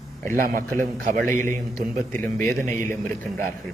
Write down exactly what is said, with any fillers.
எல்லா மக்களும் கவலையிலும் துன்பத்திலும் வேதனையிலும் இருக்கின்றார்கள்.